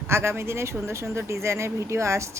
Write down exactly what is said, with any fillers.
আগামী দিনে সুন্দর সুন্দর ডিজাইনের ভিডিও আসছে।